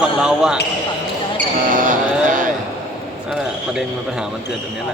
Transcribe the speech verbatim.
ของเราอ่ะเออนั่นแหละประเด็นมันปัญหามันเกิดตรงนี้แหละ